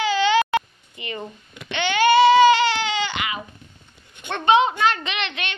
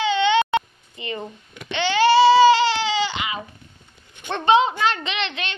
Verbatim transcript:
You. Uh, ow. We're both not good at dancing.